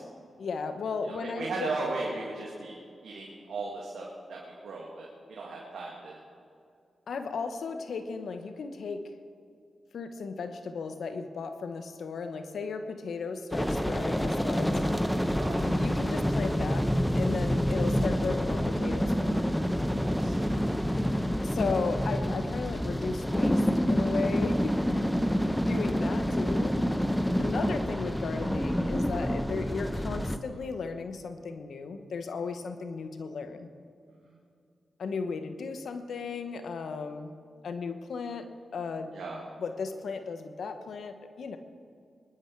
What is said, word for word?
Yeah, well, You know, when if I we had it our way, we would just be eating all the stuff that we grow, but we don't have time to I've also taken like, you can take fruits and vegetables that you've bought from the store and, like, say your potatoes start sprouting and stuff, you can just plant that, and then it'll start growing more potatoes from it. So, I I kinda, like, reduce waste in a way doing that too. Another thing with gardening is that it there you're constantly learning something new. There's always something new to learn. A new way to do something, um, a new plant, uh, Yeah. what this plant does with that plant, you know.